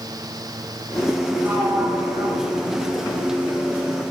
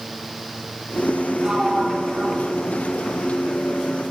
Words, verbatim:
(no speech)